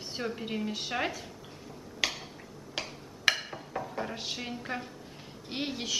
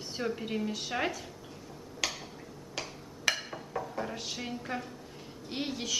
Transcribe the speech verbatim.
Все перемешать хорошенько. И еще